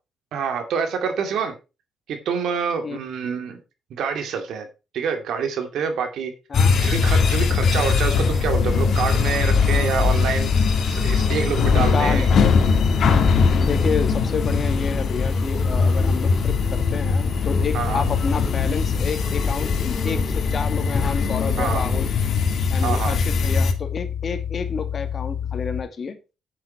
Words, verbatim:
हाँ, तो ऐसा करते हैं शिवांग कि तुम हम्म। अम, गाड़ी से चलते हैं। ठीक है, गाड़ी से चलते हैं। बाकी हाँ। जो भी खर्च जो भी खर्चा वर्चा है उसको तुम क्या बोलते हो, हम लोग कार्ड में रखें या ऑनलाइन एक लोग में डाल कार्ड। दें? देखिए सबसे बढ़िया ये है भैया कि अ, अगर हम लोग ट्रिप करते हैं तो एक आप हाँ अपना बैलेंस एक अकाउंट, एक से चार लोग हैं, हम सौरभ हाँ भैया, हाँ राहुल हाँ एंड हाँ हर्षित भैया, तो एक एक एक लोग का अकाउंट खाली रहना चाहिए।